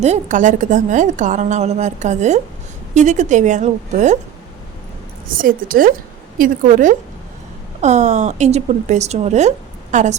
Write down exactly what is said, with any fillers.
இது கலருக்கு தாங்க, இது காரம்லாம் அவ்வளோவா இருக்காது. இதுக்கு தேவையான உப்பு சேர்த்துட்டு இதுக்கு ஒரு இஞ்சி பூண்டு பேஸ்ட்டும் ஒரு அரை